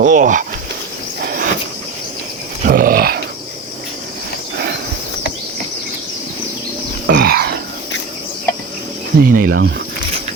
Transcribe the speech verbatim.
О! Hinay lang.